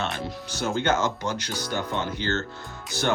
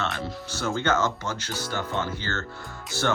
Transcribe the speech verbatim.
on. So we got a bunch of stuff on here. So